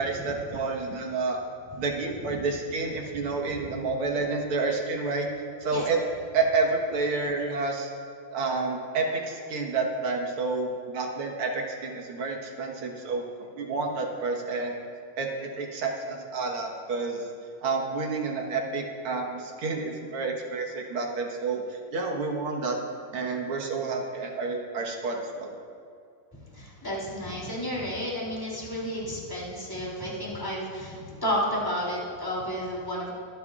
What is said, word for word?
guys that call the the gift or the skin. If you know in the Mobile Legends there are skin, right? So ev- e- every player has um epic skin that time. So back then epic skin is very expensive. So we want that first, and it, it excites us a lot because um winning an epic um skin is very expensive back then. So yeah, we want that, and we're so happy, and our our squad as well. That's nice. And you're right. I mean, it's really expensive. I think I've talked about it uh, with one of